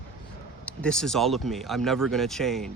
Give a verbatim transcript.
this is all of me. I'm never gonna change.